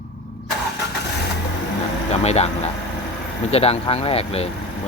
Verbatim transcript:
จะไม่ดังละมันจะดังครั้งแรกเลย